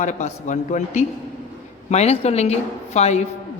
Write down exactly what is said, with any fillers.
हमारे पास one twenty, minus कर लेंगे फाइव